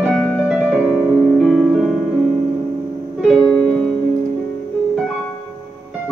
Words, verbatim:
(no speech)